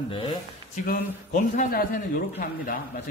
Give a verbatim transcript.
네, 지금 검사 자세는 이렇게 합니다.